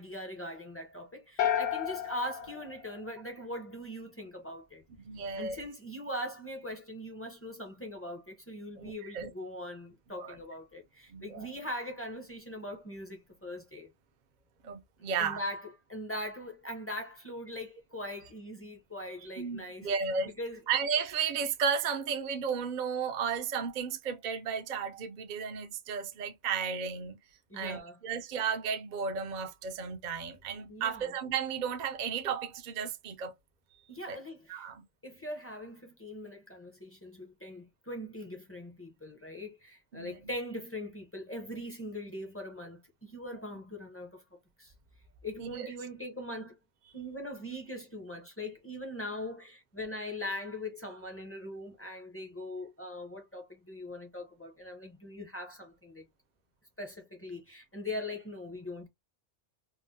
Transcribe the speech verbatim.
idea regarding that topic, I can just ask you in return what, that what do you think about it? And Yes. since you asked me a question, you must know something about it, so you'll be able to Yes. go on talking about it. Like we had a conversation about music the first day, Oh, and yeah. that and that w- and that flowed like quite easy, quite like nice Yes. because And if we discuss something we don't know or something scripted by ChatGPT, then it's just like tiring. And we yeah, just, yeah, get boredom after some time. And after yeah, some time, we don't have any topics to just speak up yeah. with. Like if you're having fifteen minute conversations with ten, twenty different people, right? Uh, Yeah. like ten different people every single day for a month, you are bound to run out of topics. It won't Yes. even take a month. Even a week is too much. Like even now, when I land with someone in a room and they go, uh, what topic do you want to talk about? And I'm like, do you have something that specifically? And they are like, no, we don't.